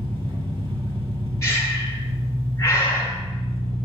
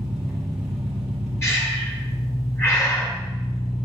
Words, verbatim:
(no speech)